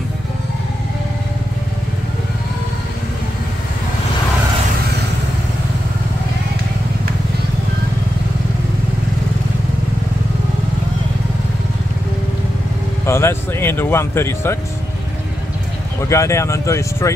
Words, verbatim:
Well, that's the end of one thirty-six. We'll go down and do street